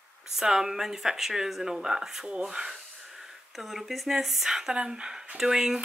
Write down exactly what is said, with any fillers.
some manufacturers and all that for the little business that I'm doing.